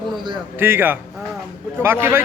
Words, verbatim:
ਠੀਕ ਆ ਬਾਕੀ ਬਾਈ